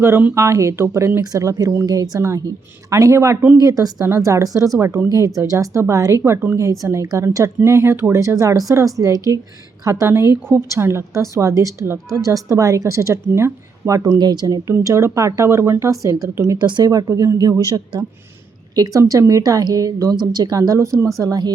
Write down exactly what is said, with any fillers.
गरम आहे तोपर्यंत मिक्सरला फिरवून घ्यायचं नाही. आणि हे वाटून घेत असताना जाडसरच वाटून घ्यायचं, जास्त बारीक वाटून घ्यायचं नाही, कारण चटण्या ह्या थोड्याशा जाडसर असल्या की खातानाही खूप छान लागतात, स्वादिष्ट लागतात. जास्त बारीक अशा चटण्या वाटून घ्यायच्या नाही. तुमच्याकडं पाटा वरवंटा असेल तर तुम्ही तसंही वाटू घेऊन घेऊ शकता. एक चमचा मीठ आहे, दोन चमचे कांदा लसूण मसाला आहे,